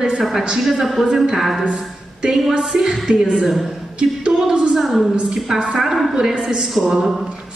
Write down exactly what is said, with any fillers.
das sapatilhas aposentadas, tenho a certeza que todos os alunos que passaram por essa escola